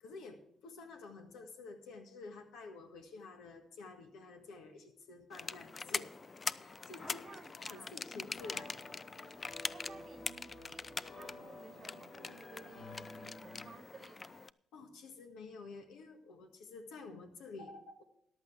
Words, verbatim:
可是也不算那种很正式的见，就是他带我回去他的家里，跟他的家人一起吃饭这样子，就很自然自然。哦，其实没有耶，因为我们其实，在我们这里。